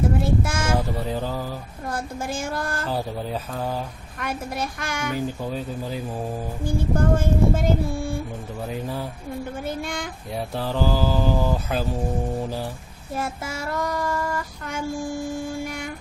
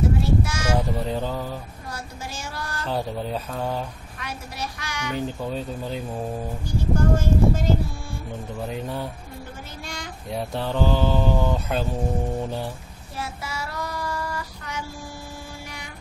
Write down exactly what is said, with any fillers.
را تبري را را تبري را حا تبري حا حا تبري حا min dipawe ko marimu min dipawe ko marimu nun tabarina nun tabarina ya tarahamuna ya tarahamuna